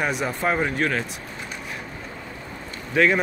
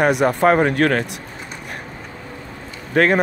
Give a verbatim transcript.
has a five hundred unit. They're gonna